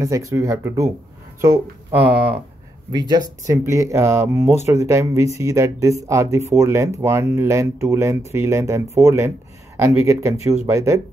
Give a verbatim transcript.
X we have to do. So uh, we just simply uh, most of the time we see that these are the four length, one length, two length, three length and four length, and we get confused by that.